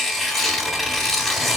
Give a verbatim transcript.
(no speech)